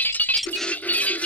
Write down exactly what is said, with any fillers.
(no speech)